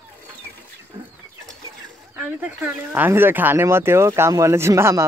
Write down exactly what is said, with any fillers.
हामी त खाने हामी त खाने मात्रै हो, काम गर्ने चाहिँ मामा